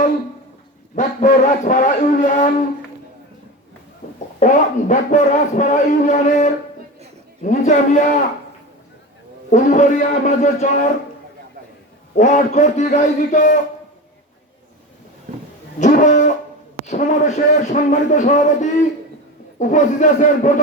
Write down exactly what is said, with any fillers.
Bakpur Rajpara union ও বাকপুর রাজপাড়া ইউনিয়নের Nizamia উলুবরিয়া Majherchar word কর্তৃক আয়োজিত যুব সমাবেশের সম্মানিত সভাপতি উপস্থিত আছেন।